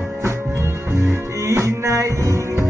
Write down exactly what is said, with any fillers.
Inay